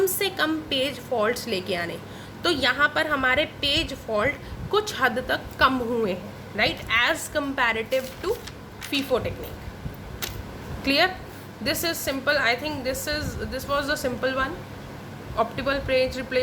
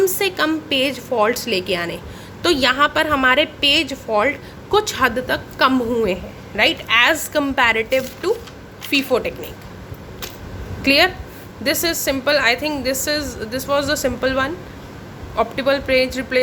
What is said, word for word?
से कम page faults लेके आने। तो यहाँ पर हमारे पेज फॉल्ट कुछ हद तक कम हुए हैं, right, as comparative to FIFO technique. Clear? This is simple, I think this is this was the simple one, optimal page replacement.